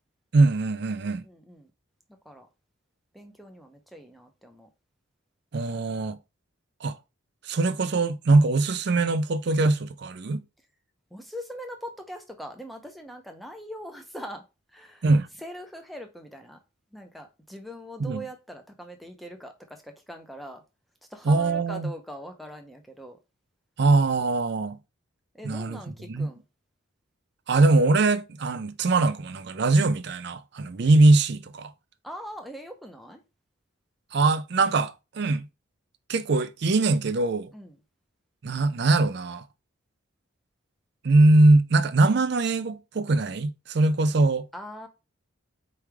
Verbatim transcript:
うんうんうんうんうん。だから勉強にはめっちゃいいなって思うん。ああ、あ、それこそ、なんかおすすめのポッドキャストとかある？う。おすすめのポッドキャストか。でも私なんか内容はさ、うん。セルフヘルプみたいな、なんか自分をどううん。やったら高めていけるかとかしか聞かんから、ちょっとハマるかどうかはわからんやけど。ああ、ああ、なるえどんなんほどね。聞くん？あ、でも俺、あの、妻なんかもなんかラジオみたいな、あの、ビービーシー とか、ああー、えよくない？あ、なんか、うん、結構いいねんけど、うんな、なんやろな。うーん、なんか生の英語っぽくない？それこそ、あ